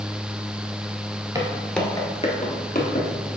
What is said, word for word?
(no speech)